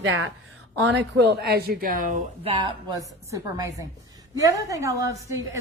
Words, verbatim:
that on a quilt as you go. That was super amazing. The other thing I love, Steve, is